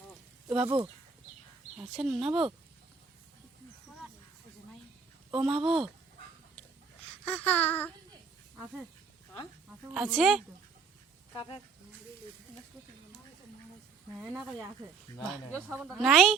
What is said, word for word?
ও বাবু আছেন না বউ ও মা বউ আছে নাই